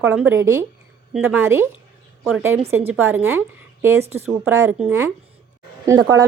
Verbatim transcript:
குழம்பு ரெடி. இந்த மாதிரி ஒரு டைம் செஞ்சு பாருங்கள், டேஸ்ட்டு சூப்பராக இருக்குங்க. இந்த குழம்பு